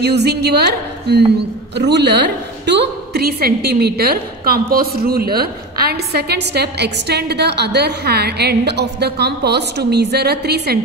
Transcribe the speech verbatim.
using your um, ruler to three centimeter compass ruler, and second step, extend the other hand end of the compass to measure a three centimeter